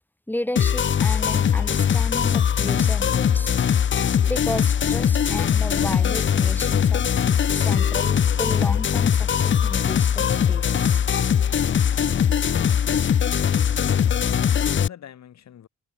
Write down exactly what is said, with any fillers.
leadership, and an understanding of future needs. Because trust and the value creation are central to long-term success in digital space. Another dimension